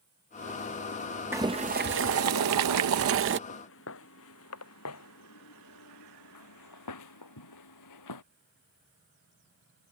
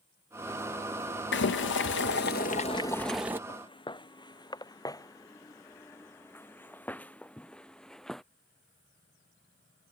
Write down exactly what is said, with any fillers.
(no speech)